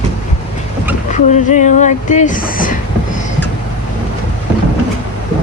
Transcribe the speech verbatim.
Put it in like this.